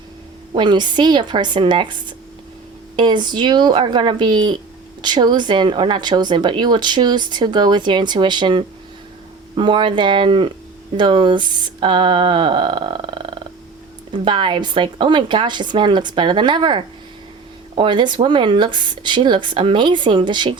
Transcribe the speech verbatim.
when you see your person next is you are going to be chosen, or not chosen, but you will choose to go with your intuition more than those uh, vibes like, oh my gosh, this man looks better than ever, or this woman looks, she looks amazing, does she